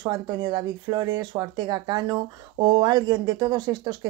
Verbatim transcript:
o Antonio David Flores o Ortega Cano o alguien de todos estos que